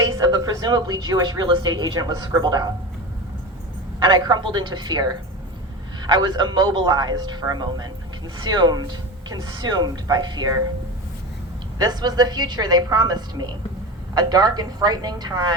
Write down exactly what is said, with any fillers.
face of the presumably Jewish real estate agent was scribbled out. And I crumpled into fear. I was immobilized for a moment, consumed, consumed by fear. This was the future they promised me, a dark and frightening time.